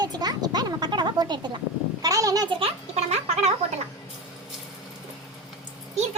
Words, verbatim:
வச்சுக்கலாம். இப்போ நம்ம பக்கோடாவை போட்டு எடுத்துக்கலாம். கடாயில் எண்ணெய் வச்சிருக்கேன். இப்போ நம்ம பக்கோடாவை போட்டுடலாம்.